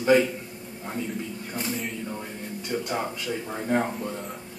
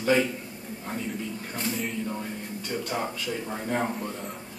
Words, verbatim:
late. I need to be coming in, you know, in, in tip-top shape right now, but uh,